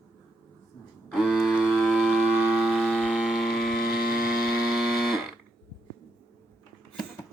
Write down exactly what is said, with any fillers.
(no speech)